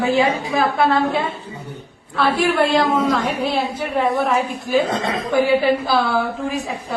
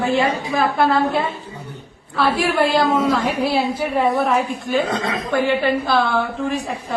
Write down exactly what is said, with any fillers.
भैया आपका नाम क्या है? आदिर भैया म्हणून आहेत, हे यांचे ड्रायव्हर आहेत इथले पर्यटन टुरिस्ट